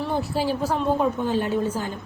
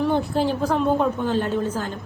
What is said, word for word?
നോക്കിക്കഴിഞ്ഞപ്പോൾ സംഭവം കുഴപ്പമൊന്നുമില്ല, അടിപൊളി സാധനം.